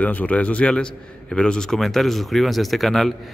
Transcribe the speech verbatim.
en sus redes sociales. Espero sus comentarios, suscríbanse a este canal